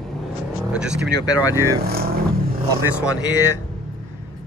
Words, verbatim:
I'm just giving you a better idea of this one here.